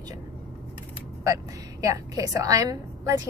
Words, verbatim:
But yeah, okay, so I'm Latina.